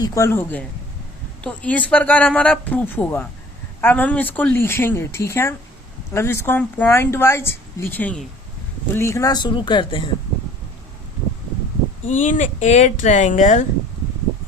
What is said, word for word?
Equal हो गए। तो इस प्रकार हमारा प्रूफ होगा। अब हम इसको लिखेंगे, ठीक है। अब इसको हम पॉइंट वाइज लिखेंगे, तो लिखना शुरू करते हैं। इन ए ट्रायंगल